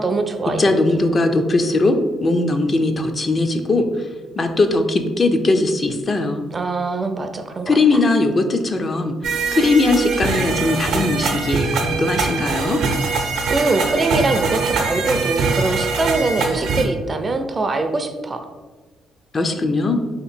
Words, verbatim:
너무 좋아. 입자 농도가 높을수록 목 넘김이 더 진해지고 맛도 더 깊게 느껴질 수 있어요. 아, 맞아. 그런 크림이나 요거트처럼 크리미한 식감을 가진 다른 음식이 궁금하신가요? 음, 크림이랑 요거트 말고도 그런 식감을 내는 음식들이 있다면 더 알고 싶어. 그러시군요.